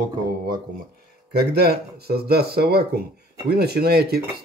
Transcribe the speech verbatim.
вакуума. Когда создастся вакуум, вы начинаете